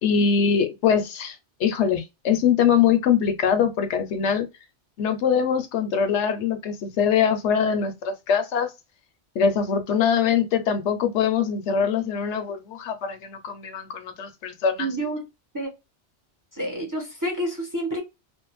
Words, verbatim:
Y pues, híjole, es un tema muy complicado porque al final no podemos controlar lo que sucede afuera de nuestras casas y desafortunadamente tampoco podemos encerrarlos en una burbuja para que no convivan con otras personas. Yo sé, sé, yo sé que eso siempre